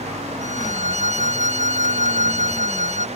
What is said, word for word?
(no speech)